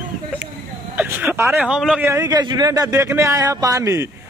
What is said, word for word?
अरे हम लोग यहीं के स्टूडेंट देखने आए हैं पानी।